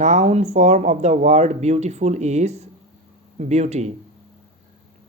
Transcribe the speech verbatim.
Noun form of the word beautiful is beauty.